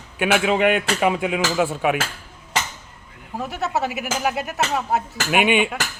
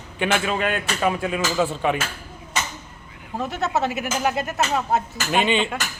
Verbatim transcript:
ਕਿੰਨਾ ਚਿਰ ਹੋ ਗਿਆ ਇੱਥੇ ਕੰਮ ਚੱਲੇ ਨੂੰ ਤੁਹਾਡਾ ਸਰਕਾਰੀ? ਹੁਣ ਉਹਦੇ ਤਾਂ ਪਤਾ ਨਹੀਂ ਕਿੰਨੇ ਦਿਨ ਲੱਗ ਗਏ ਤੇ ਤਾਂ ਅੱਜ ਨਹੀਂ ਨਹੀਂ